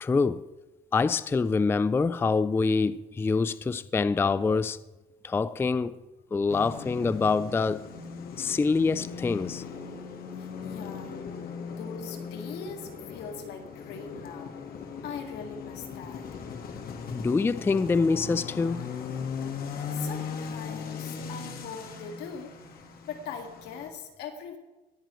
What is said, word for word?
True. I still remember how we used to spend hours talking, laughing about the silliest things. Yeah, those days feels like dream now. I really miss that. Do you think they miss us too? Sometimes I hope they do, but I guess every